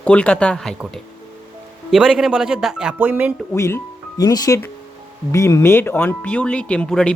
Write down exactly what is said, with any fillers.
কলকাতা হাইকোর্টে। এবার এখানে বলা আছে the appointment will initiate be made on purely temporary